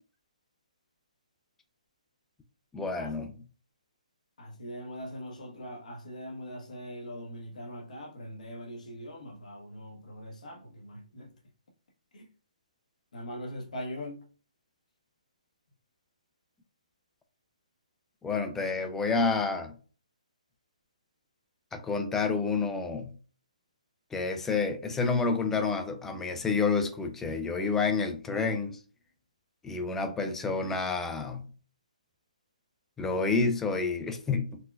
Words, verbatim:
Así, Bueno, así debemos de hacer nosotros, así debemos de hacer los dominicanos acá, aprender varios idiomas para uno progresar, porque imagínate, nada más no es español. bueno, te voy a, a contar uno que ese, ese no me lo contaron a, a mí, ese yo lo escuché. Yo iba en el tren y una persona lo hizo y